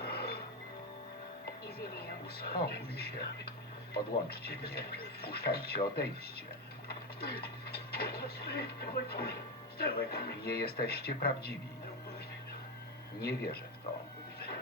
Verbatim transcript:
Uspokój się. Podłączcie mnie. Puszczajcie odejście. Nie jesteście prawdziwi. Nie wierzę w to.